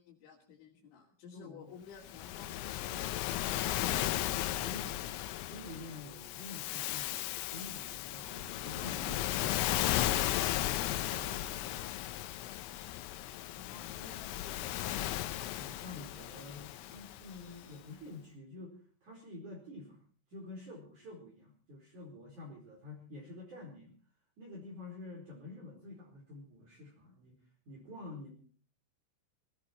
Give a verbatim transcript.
你比较推荐去哪？就是我我比较喜欢也不是园区，就它是一个地方，就跟涉谷涉谷一样，就涉谷下北泽，它也是个站名。那个地方是整个日本最大的中古市场，你你逛你。